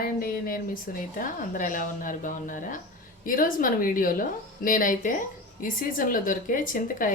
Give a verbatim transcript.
అండి, నేను మీ సునీత. అందరూ ఎలా ఉన్నారు? బాగున్నారా? ఈరోజు మన వీడియోలో నేనైతే ఈ సీజన్లో దొరికే చింతకాయ